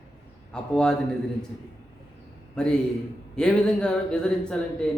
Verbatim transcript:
అపవాదిని ఎదిరించింది. మరి ఏ విధంగా ఎదిరించాలంటే